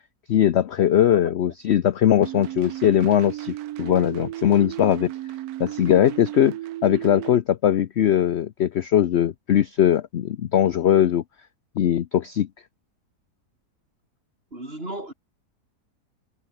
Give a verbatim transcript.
qui, d'après eux, et aussi d'après mon ressenti aussi, elle est moins nocive. Voilà, donc c'est mon histoire avec la cigarette. Est-ce que avec l'alcool, t'as pas vécu euh, quelque chose de plus euh, dangereux ou qui est toxique? Non,